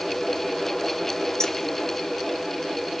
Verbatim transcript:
(no speech)